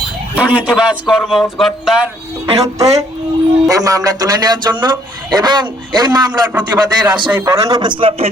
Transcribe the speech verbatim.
দুর্নীতিবাজ কর্মকর্তার বিরুদ্ধে এই মামলা তুলে নেওয়ার জন্য এবং এই মামলার প্রতিবাদে রাজশাহী বরেন্দ্র প্রেস ক্লাব